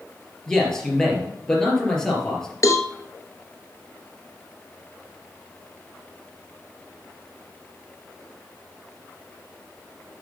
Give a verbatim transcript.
Yes, you may, but not for myself, Austin.